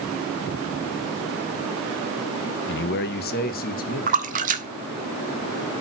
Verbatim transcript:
Anywhere you say suits me.